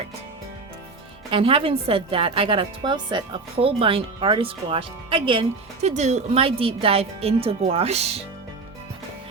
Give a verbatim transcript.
And having said that, I got a twelve set of Holbein Artist Gouache again to do my deep dive into gouache.